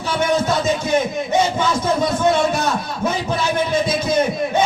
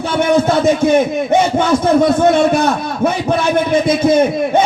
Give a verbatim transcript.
का व्यवस्था देखिए, एक मास्टर वर्षों लड़का वही प्राइवेट में देखिए।